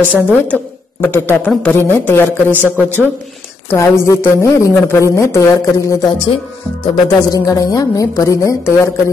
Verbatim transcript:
પસંદ હોય તો બટેટા પણ ભરીને તૈયાર કરી શકો છો। તો આવી જ રીતે મેં રીંગણ ભરીને તૈયાર કરી લીધા છે। તો બધા જ રીંગણ અહીંયા મેં ભરીને તૈયાર કરી